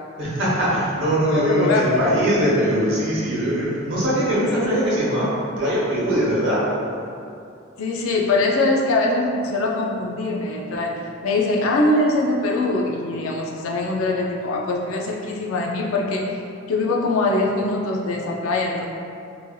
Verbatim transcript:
No, no, yo creo que era el país de Perú, sí, sí. yo- yo- No sabía que había una playa que se llamaba Playa Perú, ¿de verdad? Sí, sí, por eso es que a veces me suelo confundirme, en plan, me dicen, ah, no vives en el Perú, y digamos, si estás en Honduras, yo tipo, ah, pues vives cerquísima de mí, porque yo vivo como a diez minutos de esa playa,